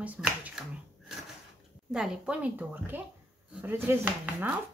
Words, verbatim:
смужечками. Далее помидорки разрезаем на